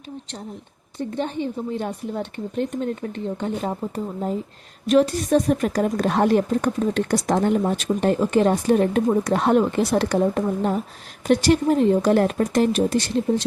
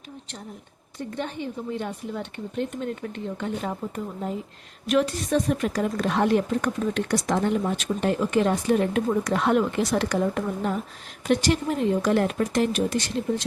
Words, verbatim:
Channel త్రిగ్రాహి యోగము ఈ రాశుల వారికి విపరీతమైనటువంటి యోగాలు రాబోతూ ఉన్నాయి. జ్యోతిష శాస్త్రం ప్రకారం గ్రహాలు ఎప్పటికప్పుడు వాటి యొక్క స్థానాలు మార్చుకుంటాయి. ఒకే రాశిలో రెండు మూడు గ్రహాలు ఒకేసారి కలవటం వలన ప్రత్యేకమైన యోగాలు ఏర్పడతాయని జ్యోతిష నిపుణులు